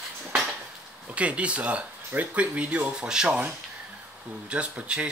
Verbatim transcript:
Okay, this is a very quick video for Sean, who just purchased